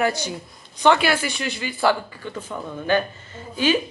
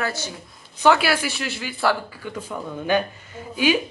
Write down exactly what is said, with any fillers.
Só quem assistiu os vídeos sabe o que eu tô falando, né? E